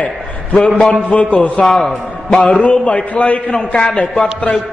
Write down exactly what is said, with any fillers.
vừa bon vừa cổ sò bảo rùa bởi clay không ca để quạt trời